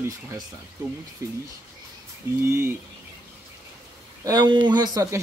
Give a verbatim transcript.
feliz com o resultado, estou muito feliz. E é um resultado que a gente